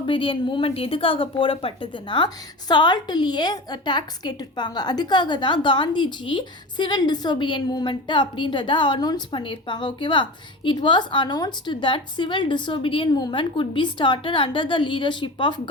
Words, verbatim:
Disobedient moment எதுக்காக போடப்பட்டதுன்னா சால்ட்லேயே tax கேட்டிருப்பாங்க. அதுக்காக தான் காந்திஜி சிவில் டிசோபீடியன்ட் மூமெண்ட் அப்படின்றத அனௌன்ஸ் பண்ணியிருப்பாங்க. ஓகேவா? It was announced that civil disobedient moment could be started under the leadership of